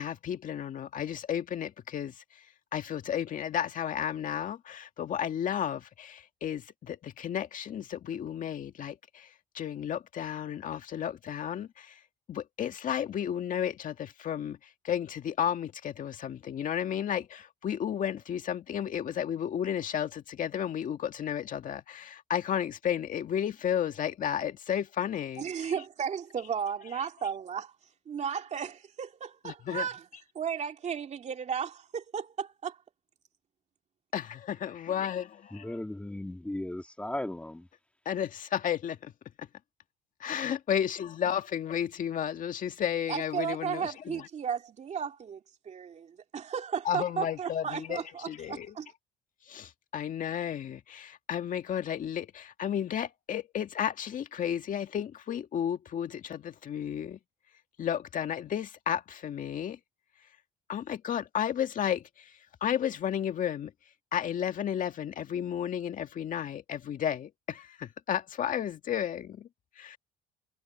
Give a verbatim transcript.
have people in or not. I just open it because I feel to open it. Like, that's how I am now. But what I love is that the connections that we all made, like during lockdown and after lockdown, it's like we all know each other from going to the army together or something. You know what I mean? Like, we all went through something, and it was like we were all in a shelter together and we all got to know each other. I can't explain it. It really feels like that. It's so funny. First of all, not the lie. Not the... Wait, I can't even get it out. What? Better than the asylum. An asylum. Wait, she's laughing way too much. What's she saying? I, I really like want to know. I have P T S D off the experience. Oh my God, literally. I know. Oh my God, like, li- I mean, that it, it's actually crazy. I think we all pulled each other through lockdown. Like, this app for me, oh my God, I was like, I was running a room at eleven eleven every morning and every night, every day. That's what I was doing.